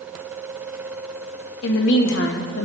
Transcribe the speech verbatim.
In the meantime,